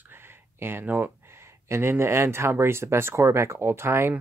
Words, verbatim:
And no, and in the end, Tom Brady's the best quarterback all time.